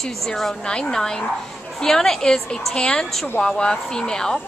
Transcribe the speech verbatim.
two zero nine nine. Fiona is a tan Chihuahua female.